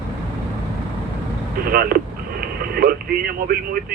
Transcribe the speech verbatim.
Bos, di niya mobile mo ito.